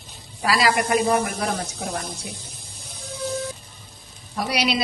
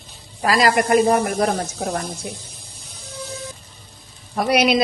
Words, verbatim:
તો આને આપણે ખાલી નોર્મલ ગરમ જ કરવાનું છે. હવે એની અંદર